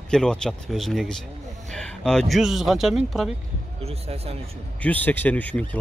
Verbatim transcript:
келип атышат өзү негизи. жүз канча миң пробег? жүз сексен үч миң. жүз сексен үч миң